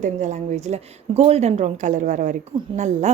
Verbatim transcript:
தெரிஞ்ச லாங்குவேஜில் golden brown colour வர வரைக்கும் நல்லா